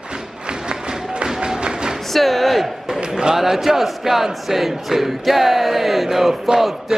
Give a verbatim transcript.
Sing, and I just can't seem to get enough of the